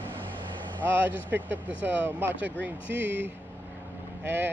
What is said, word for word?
I just picked up this uh, matcha green tea, and